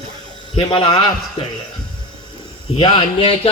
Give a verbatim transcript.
हे मला आज कळलं. या अन्यायाच्या